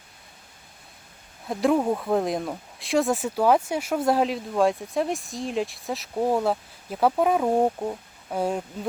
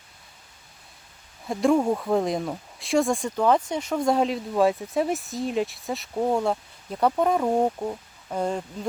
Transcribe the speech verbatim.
другу хвилину. Що за ситуація, що взагалі відбувається? Це весілля, чи це школа, яка пора року,